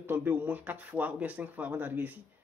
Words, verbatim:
tomber au moins quatre fois ou bien cinq fois avant d'arriver ici.